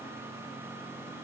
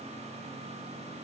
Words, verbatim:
(no speech)